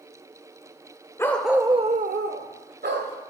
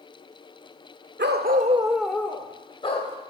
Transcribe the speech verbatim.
(no speech)